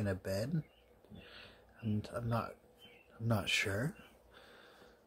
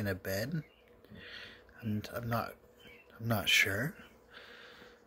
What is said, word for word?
in a bed, and I'm not I'm not sure.